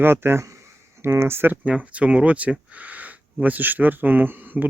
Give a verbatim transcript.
дев'яте серпня в цьому році, двадцять четвертому,